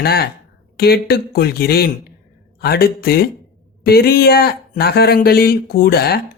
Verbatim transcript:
என கேட்டுக்கொள்கிறேன். அடுத்து, பெரிய நகரங்களில் கூட